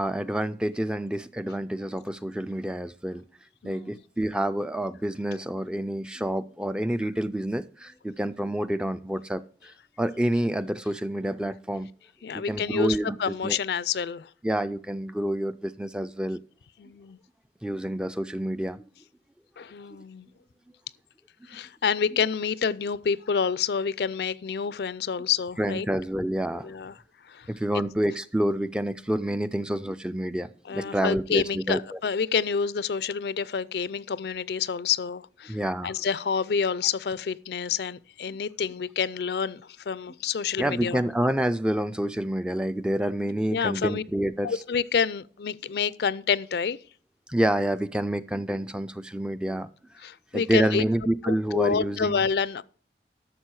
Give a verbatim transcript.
uh, advantages and disadvantages of a social media as well. Like if you have a, a business or any shop or any retail business, you can promote it on WhatsApp or any other social media platform. Yeah, You we can can grow use your for business. promotion as well. Yeah, you can grow your business as well Mm. using the social media. Mm. And we can meet a new people also. We can make new friends also, Friends right? as well, yeah. Yeah. If we want It's to explore, we can explore many things on social media, like uh, for travel gaming. places as co- well. for- We can use the social media for gaming communities also Yeah, as a hobby, also for fitness and anything we can learn from social yeah, we media. can earn as well on social media. Like there are many Yeah, from content it creators. also we can make make content, right? Yeah, yeah, we can make contents on social media. We Like there can are reach many out people to who are throughout the using. world and